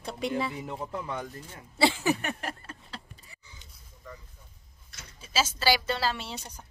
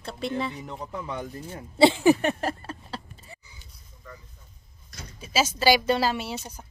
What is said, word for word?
Kapin na. Vino ka pa, mahal din yan. Test drive daw namin yung sasakyan.